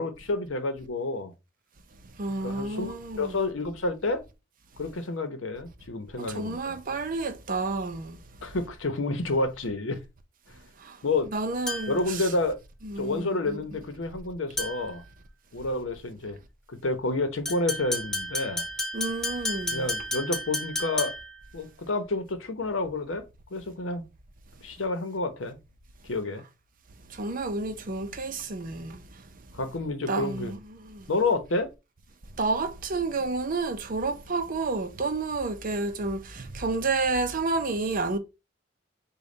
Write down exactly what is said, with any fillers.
바로 취업이 돼가지고 한 스물여섯, 일곱 살 때 그렇게 생각이 돼. 지금 생각해. 정말 빨리 했다. 그때 운이 좋았지. 뭐 나는 여러 군데다 음... 원서를 냈는데 그 중에 한 군데서 뭐라 그래서 이제 그때 거기가 증권회사였는데 음... 그냥 면접 보니까 뭐 그 다음 주부터 출근하라고 그러대. 그래서 그냥 시작을 한 것 같아. 기억에. 정말 운이 좋은 케이스네. 가끔 이제 난... 그런 게. 너는 어때? 나 같은 경우는 졸업하고 너무 이게 좀 경제 상황이 안